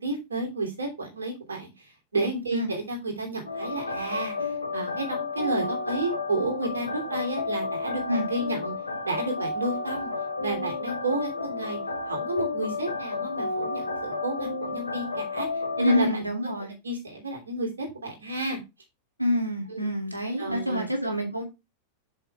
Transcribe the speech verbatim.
tiếp với người sếp quản lý của bạn. Để làm chi? Ừm. Để cho người ta nhận thấy là, à, ờ, cái đóng cái lời góp ý của người ta trước đây á là đã được bạn Ừm. ghi nhận, đã được bạn lưu tâm và bạn đang cố gắng từng ngày. Hổng có một người sếp nào á mà phủ nhận sự cố gắng của nhân viên cả, cho nên là Ừm, bạn đúng có thể rồi. là chia sẻ với lại cái người sếp của bạn ha. Ừm, Ừm, ừm, đấy, nói chung là rồi. trước giờ mình cũng